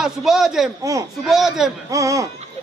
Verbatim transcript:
Subodem, subodem.